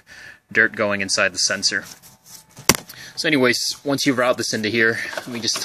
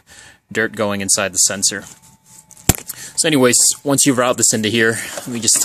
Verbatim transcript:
dirt going inside the sensor. So anyways, once you route this into here, let me just